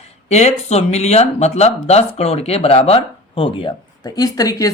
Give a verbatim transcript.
एक सौ मिलियन मतलब दस करोड़ के बराबर हो गया। तो इस तरीके